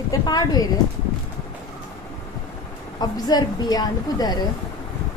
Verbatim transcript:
ते पाडवेर अब्जर्व बिया पुदर